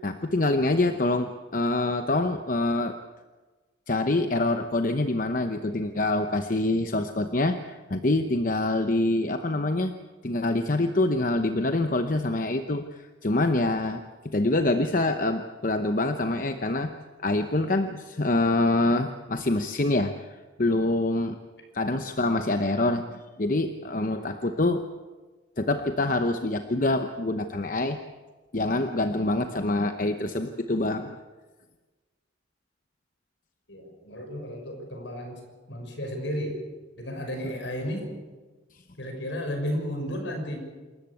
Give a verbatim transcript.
Nah, aku tinggal ini aja, tolong uh, tolong uh, cari error kodenya di mana gitu, tinggal kasih source code-nya, nanti tinggal di apa namanya, tinggal dicari tuh, tinggal dibenerin kalau bisa sama A I itu. Cuman ya kita juga gak bisa uh, berantem banget sama A I, karena A I pun kan uh, masih mesin ya, belum, kadang suka masih ada error. Jadi uh, menurut aku tuh tetap kita harus bijak juga menggunakan A I, jangan gantung banget sama A I tersebut gitu Bang. Untuk perkembangan manusia sendiri dengan adanya A I ini kira-kira lebih mundur nanti